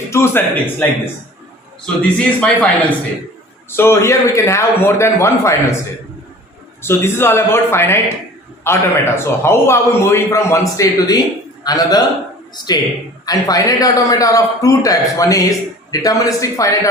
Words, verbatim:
two circuits like this. So this is my final state. So here we can have more than one final state. So this is all about finite automata. So how are we moving from one state to the another state? And finite automata are of two types. One is deterministic finite